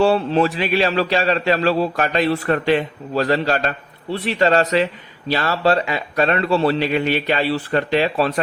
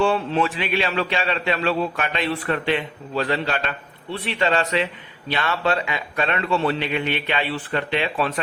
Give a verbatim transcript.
तो मोचने के लिए हम लोग क्या करते हैं, हम लोग वो कांटा यूज करते हैं, वजन कांटा। उसी तरह से यहाँ पर करंट को मोचने के लिए क्या यूज करते हैं, कौन सा